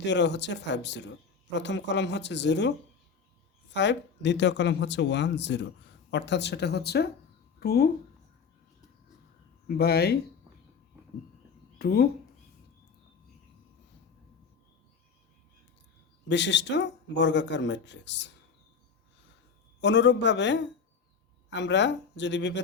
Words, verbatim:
দ্বিতীয় রো হচ্ছে five zero. প্রথম কলাম হচ্ছে জিরো ফাইভ, দ্বিতীয় কলাম হচ্ছে ওয়ান জিরো, অর্থাৎ সেটা হচ্ছে টু বাই টু বিশিষ্ট বর্গাকার ম্যাট্রিক্স। অনুরূপভাবে আমরা যদি